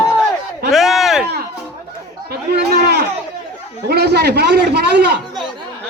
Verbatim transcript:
పదమూడున్నర ఒకటోసారి పడాలి పడాలిగా